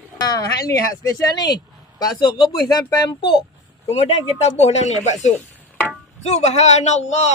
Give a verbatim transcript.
Ha, hak ni hak special ni. Bakso rebus sampai empuk. Kemudian kita buh dalam ni bakso. Subhanallah.